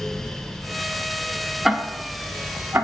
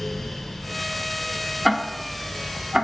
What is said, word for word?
(no speech)